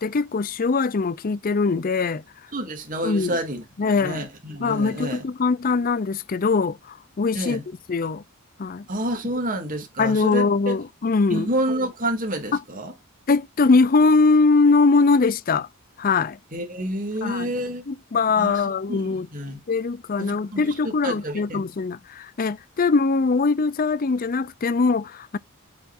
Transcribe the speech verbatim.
って結構塩味も効いてるんで、そうですね。オイルサうん。ーディンでええ。すね。まあ、めちゃくちゃ簡単なんですけど、美味ええ、ええ。しいんですよ。はい。ああ、そうなんですあか。それって、のーう日ん。本の缶詰ですか？えっと、日本のものでした。はい。へはい。え。スーあ、そうパーにも売っなんですね。てるかな。売って私もるところは売っスーパーでてるかも見て、しれない。え、でも、オイルサーディンじゃなくても、